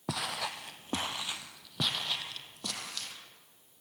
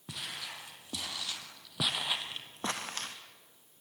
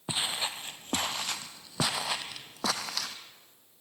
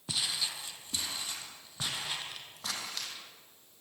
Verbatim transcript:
(no speech)